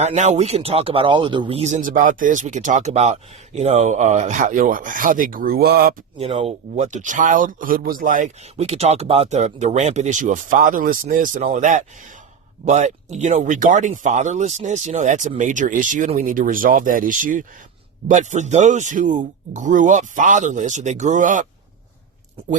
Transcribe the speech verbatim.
Now we can talk about all of the reasons about this. We can talk about, you know, uh, how, you know, how they grew up, you know, what the childhood was like. We could talk about the, the rampant issue of fatherlessness and all of that. But, you know, regarding fatherlessness, you know, that's a major issue and we need to resolve that issue. But for those who grew up fatherless or they grew up with